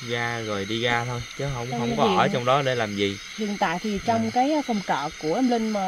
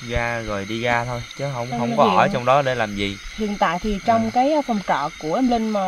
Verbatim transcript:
ra rồi đi ra thôi chứ không không có gì. Ở trong đó để làm gì. Hiện tại thì trong ừ. cái phòng trọ của em Linh mà